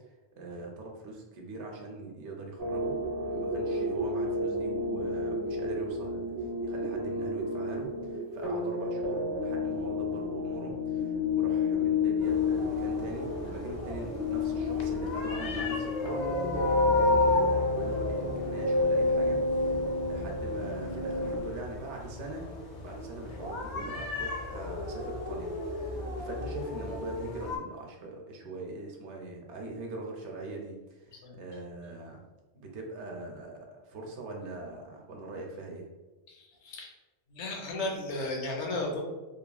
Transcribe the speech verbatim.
آآ طلب فلوس كبيرة عشان يقدر يخرّجه، ما كانش هو معاه الفلوس دي ومش قادر يوصل يخلّي حد من أهله يدفعها له، فقعد أربع شهور لحد ما هو دبّر أموره وراح من ليبيا لمكان تاني، المكان التاني نفس الشخص اللي خده عمل معاه نفس الحوار ولا ما كناش ولا أي حاجة، لحد ما في الآخر الحمد لله يعني بعد سنة بعد سنة من الحوارات دي كلها رُحت أسافر إيطاليا. فأنت شايف إن موضوع الهجرة اسمها إيه؟ أي هجرة غير شرعية دي آه بتبقى فرصة ولا ولا رأيك فيها إيه؟ لا، أنا ال يعني أنا ضد